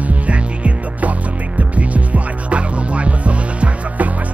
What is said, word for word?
(no speech)